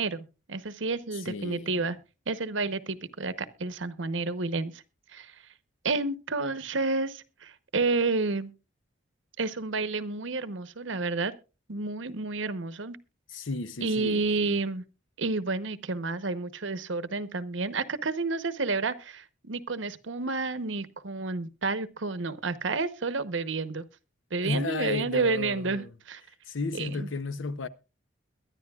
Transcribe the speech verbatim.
Pero ese sí es el Sí. definitiva, es el baile típico de acá, el sanjuanero huilense. Entonces, eh, es un baile muy hermoso, la verdad, muy, muy hermoso. Sí, sí, sí. Y, y bueno, ¿y qué más? Hay mucho desorden también. Acá casi no se celebra ni con espuma, ni con talco, no, acá es solo bebiendo, bebiendo y Ay, bebiendo y bebiendo. no. Sí, siento Y que en nuestro país.